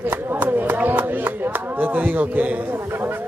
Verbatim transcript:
Ya te digo que